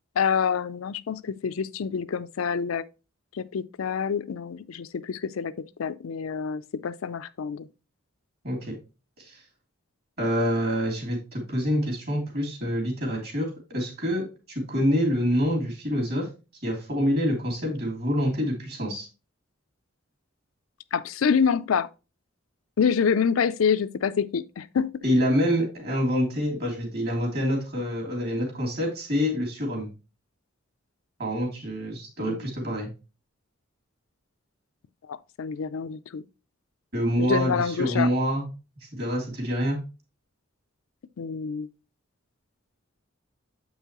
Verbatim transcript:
Euh, non, je pense que c'est juste une ville comme ça. La capitale, non, je sais plus ce que c'est la capitale, mais euh, c'est pas Samarcande. Ok. Euh, je vais te poser une question plus euh, littérature. Est-ce que tu connais le nom du philosophe qui a formulé le concept de volonté de puissance? Absolument pas. Je vais même pas essayer, je sais pas c'est qui. Et il a même inventé, bah, je vais, il a inventé un autre, euh, un autre concept, c'est le surhomme. Apparemment, tu, ça devrait plus te parler. Non, ça me dit rien du tout. Le Je donne moi, ma le langue au chat. surmoi, et cetera. Ça te dit rien? Hmm,